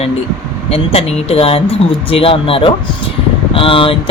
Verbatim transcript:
అండి ఎంత నీట్గా ఎంత బుజ్జిగా ఉన్నారో. ఇంత